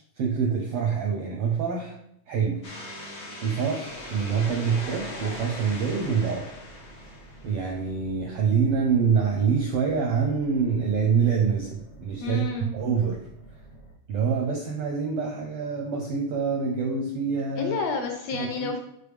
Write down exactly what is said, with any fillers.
فكرة الفرح أوي يعني، هو الفرح حلو، الفرح إن هو حاجة بتتحب وفرح من جاي من بعض. يعني خلّينا نعلّيه شوية عن العيد ميلاد مثلًا، مش لازم إمم. يبقى over، اللي هو بس إحنا عايزين بقى حاجة بسيطة نتجوّز فيها. إلا بس يعني لو